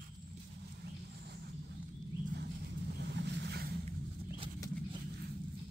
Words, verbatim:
(no speech)